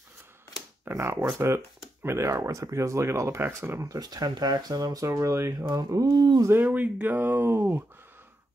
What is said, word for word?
they're not worth it. I mean, they are worth it because look at all the packs in them. There's ten packs in them, so really, um, ooh, there we go.